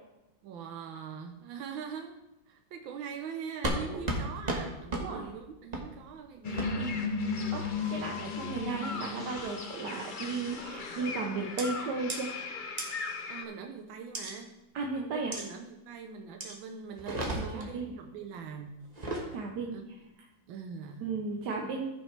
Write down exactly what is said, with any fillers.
Wow! Thế cũng hay quá ha, hiếm hiếm có à. Đúng rồi. Đúng, hiếm có ở Việt Nam. Ơ, thế bạn ở trong miền Nam ấy, bạn đã bao giờ, gọi là, đi đi vào miền Tây chơi chưa? Ơ, mình ở miền Tây mà. À, miền Tây à? Mình ở miền Tây, mình ở Trà Vinh, mình lên Trà Vinh đi học đi làm. Trà Vinh. Ừm. Ừ. Ừm, Trà Vinh